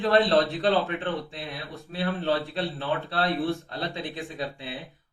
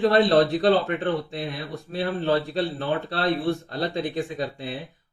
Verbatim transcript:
जो हमारे logical operator होते हैं उसमें हम लॉजिकल नॉट का यूज अलग तरीके से करते हैं